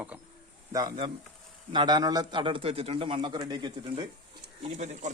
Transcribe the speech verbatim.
നോക്കാം. ഇതാ നടാനുള്ള തടെടുത്ത് വെച്ചിട്ടുണ്ട്, മണ്ണൊക്കെ റെഡിയാക്കി വെച്ചിട്ടുണ്ട്. ഇനിയിപ്പോ